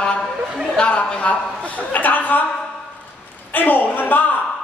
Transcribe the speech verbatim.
น่ารักไหมครับอาจารย์ครับไอ้โหม่งมันบ้า